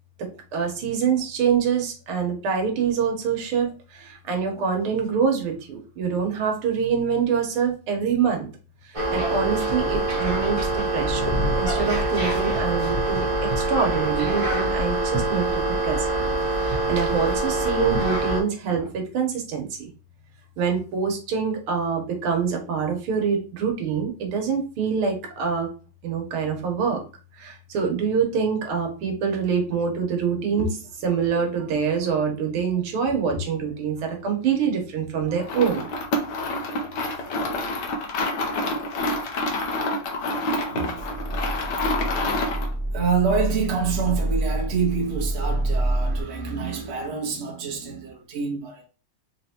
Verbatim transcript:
The uh, seasons changes and the priorities also shift, and your content grows with you. You don't have to reinvent yourself every month, and honestly it removes the pressure. Instead of thinking I need to be extraordinary, you think I just need to be present. And I've also seen routines help with consistency. When posting uh, becomes a part of your re- routine, it doesn't feel like a you know kind of a work. So do you think uh, people relate more to the routines similar to theirs, or do they enjoy watching routines that are completely different from their own? Uh, loyalty comes from familiarity. People start uh, to recognize patterns, not just in the routine, but